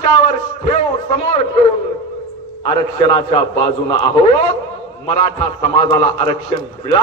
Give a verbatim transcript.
ठेव समोर ठेवून आरक्षणाच्या बाजूने आहोत. मराठा समाजाला आरक्षण मिळालं.